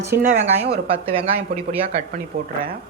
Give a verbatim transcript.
சின்ன வெங்காயம் ஒரு பத்து வெங்காயம் பொடி பொடியாக கட் பண்ணி போட்டுறேன்.